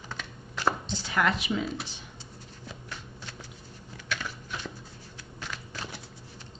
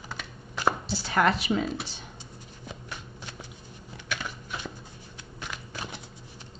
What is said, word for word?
attachment.